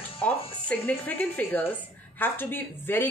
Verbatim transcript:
of significant figures have to be very